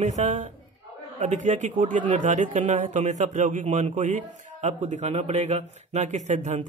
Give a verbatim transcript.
हमेशा अभिक्रिया की कोटि यदि निर्धारित करना है तो हमेशा प्रायोगिक मान को ही आपको दिखाना पड़ेगा, ना कि सैद्धांतिक।